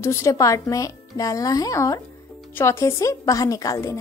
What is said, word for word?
दूसरे पार्ट में डालना है और चौथे से बाहर निकाल देना है।